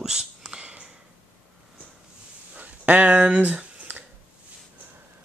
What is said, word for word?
And